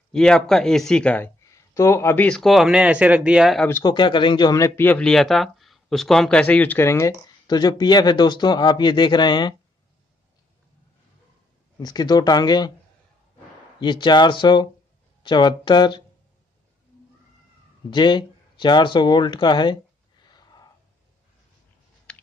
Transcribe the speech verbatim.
ये आपका एसी का है। तो अभी इसको हमने ऐसे रख दिया है। अब इसको क्या करेंगे, जो हमने पीएफ लिया था उसको हम कैसे यूज करेंगे। तो जो पीएफ है दोस्तों, आप ये देख रहे हैं, इसकी दो टांगे, ये चार सौ चौहत्तर जे चार सौ वोल्ट का है।